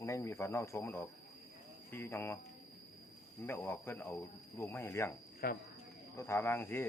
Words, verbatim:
ในมีฝันน้องชมมันออกที่ยังไม่ออกเพื่อนเอาลูกไม่ให้เลี้ยงครับเราถามบางที